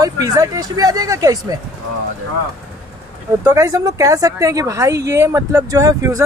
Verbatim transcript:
Pizza test भी आ जाएगा क्या इसमें? हाँ, आ जाएगा। तो गाइस हम लोग कह सकते हैं कि भाई ये मतलब जो है फ्यूजन